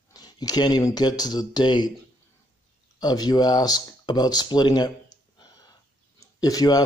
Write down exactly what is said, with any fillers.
You can't even get to the date of you ask about splitting it. If you ask